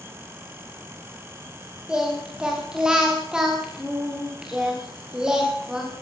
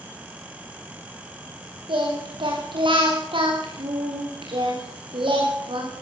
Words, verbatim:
Dikke, lekker, moetje, lekker.